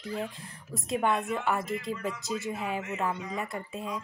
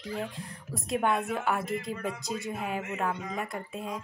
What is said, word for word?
होती है। उसके बाद जो आगे के बच्चे जो है वो रामलीला करते हैं।